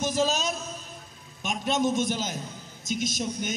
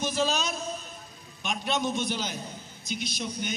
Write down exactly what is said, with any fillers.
উপজেলার পাটগ্রাম উপজেলায় চিকিৎসক নেই।